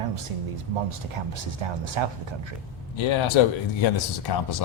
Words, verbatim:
announcing these monster campuses down the south of the country. Yeah, so again, this is a campus